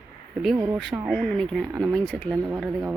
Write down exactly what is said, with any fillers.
எப்படியும் ஒரு வருஷம் ஆகும்னு நினைக்கிறேன் அந்த மைண்ட் செட்டில் இருந்து வர்றதுக்கு.